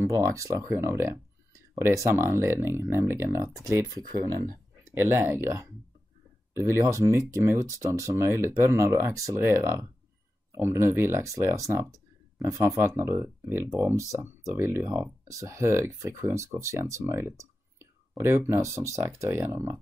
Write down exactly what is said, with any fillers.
en bra acceleration av det. Och det är samma anledning, nämligen att glidfriktionen är lägre. Du vill ju ha så mycket motstånd som möjligt, både när du accelererar, om du nu vill accelerera snabbt, men framförallt när du vill bromsa. Då vill du ha så hög friktionskoefficient som möjligt. Och det uppnås som sagt då genom att